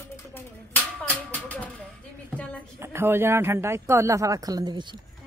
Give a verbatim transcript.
हो जाना ठंडा, एक कौला सा रख लेंदे विच।